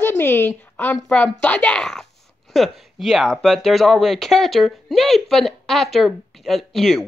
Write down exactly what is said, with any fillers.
doesn't mean I'm from F NAF. Yeah, but there's already a character named F after uh, you.